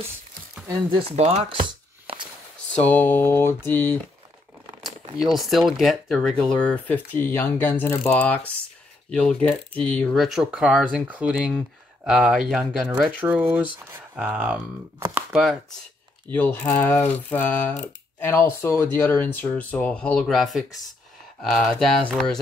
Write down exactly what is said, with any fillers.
in this box. So the you'll still get the regular fifty Young Guns in a box. You'll get the retro cards, including uh, Young Gun Retros, um, but you'll have, uh, and also the other inserts, so holographics, uh, Dazzlers,